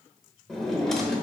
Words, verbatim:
(no speech)